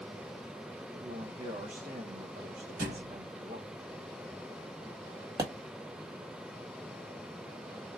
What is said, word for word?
We won't hear our standing ovations.